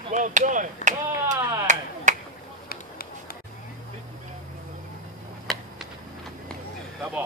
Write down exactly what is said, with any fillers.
Well done. Five. That ball.